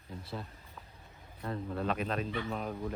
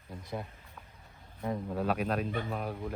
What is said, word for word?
Yan siya. Yan, malalaki na rin doon mga gulay.